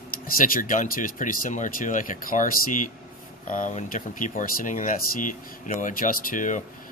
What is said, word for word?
set your gun to is pretty similar to like a car seat. Uh, when different people are sitting in that seat, you know, adjust to